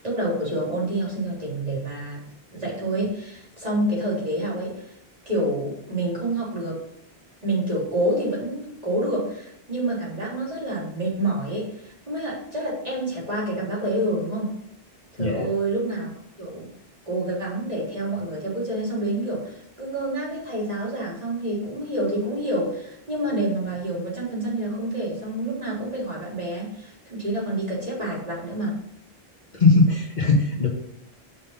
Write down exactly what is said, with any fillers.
Lúc đầu của trường ôn thi học sinh giỏi tỉnh để mà dạy thôi ấy. Xong cái thời kỳ đấy học ấy, kiểu mình không học được, mình kiểu cố thì vẫn cố được, nhưng mà cảm giác nó rất là mệt mỏi ấy. Không biết là chắc là em trải qua cái cảm giác đấy rồi đúng không? Trời yeah. ơi, lúc nào kiểu cố gắng để theo mọi người, theo bước chân, xong đến kiểu cứ ngơ ngác cái thầy giáo giảng xong thì cũng hiểu thì cũng hiểu, nhưng mà để mà hiểu một trăm phần trăm thì là không thể. Xong lúc nào cũng phải hỏi bạn bè, thậm chí là còn đi cần chép bài của bạn nữa mà. Được.